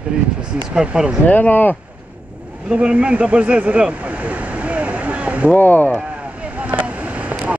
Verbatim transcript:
Që si s'ka parë zë. Ena! Do për në mend të përzezë të. Do!